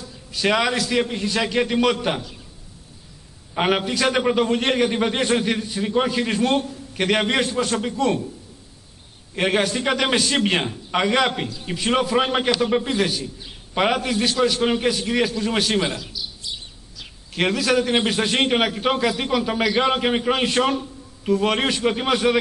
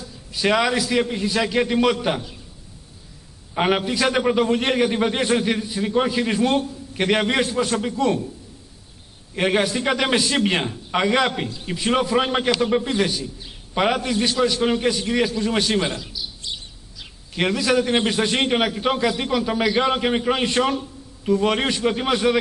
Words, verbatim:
σε άριστη επιχειρησιακή ετοιμότητα. Αναπτύξατε πρωτοβουλίες για την βελτίωση των συνθηκών χειρισμού και διαβίωση του προσωπικού. Εργαστήκατε με σύμπνοια, αγάπη, υψηλό φρόνημα και αυτοπεποίθηση, παρά τις δύσκολες οικονομικές συγκυρίες που ζούμε σήμερα. Κερδίσατε την εμπιστοσύνη των ακτητών κατοίκων των μεγάλων και μικρών νησιών του βορείου συγκροτήματος